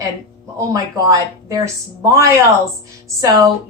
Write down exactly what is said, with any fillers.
and oh my God, their smiles. So